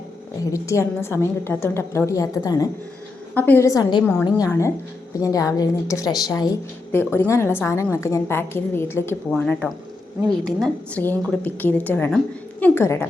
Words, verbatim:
Edit ചെയ്യാനൊന്നും സമയം കിട്ടാത്തതുകൊണ്ട് അപ്ലോഡ് ചെയ്യാത്തതാണ്. അപ്പോൾ ഇതൊരു സൺഡേ മോർണിംഗ് ആണ്. അപ്പോൾ ഞാൻ രാവിലെ എഴുന്നേറ്റ് ഫ്രഷായി ഇത് ഒരുങ്ങാനുള്ള സാധനങ്ങളൊക്കെ ഞാൻ പാക്ക് ചെയ്ത് വീട്ടിലേക്ക് പോവാണ് കേട്ടോ. ഇനി വീട്ടിൽ നിന്ന് ശ്രീയെയും കൂടി പിക്ക് ചെയ്തിട്ട് വേണം ഞങ്ങൾക്ക് ഒരിടം.